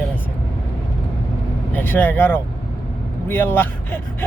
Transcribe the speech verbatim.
আছে একশো এগারো কুড়ি আল্লাহ